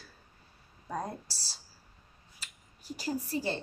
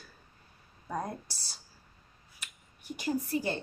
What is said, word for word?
but you can see, guys,